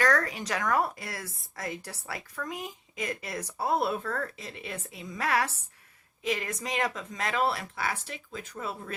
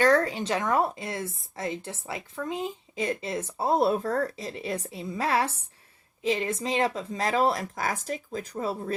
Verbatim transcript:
in general is a dislike for me. It is all over. It is a mess. It is made up of metal and plastic, which will really